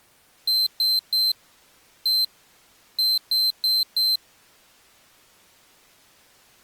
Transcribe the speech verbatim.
(no speech)